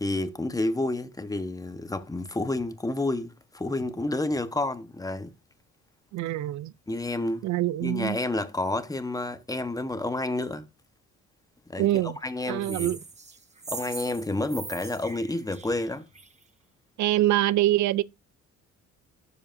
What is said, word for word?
thì cũng thấy vui ấy, tại vì gặp phụ huynh cũng vui, phụ huynh cũng đỡ nhớ con đấy. À, Như em, là như nhà những em là có thêm ờ, em với một ông anh nữa. Đấy thì ông ừm, anh em à, là thì ông anh em thì mất một cái là ông ấy ít về quê lắm. em à, đi đi